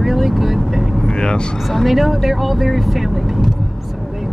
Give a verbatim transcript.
really good thing. Yes. So and they know they're all very family people.